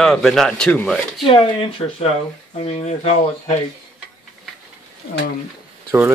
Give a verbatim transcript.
Oh, but not too much. Yeah, an inch or so. I mean, that's all it takes. Um,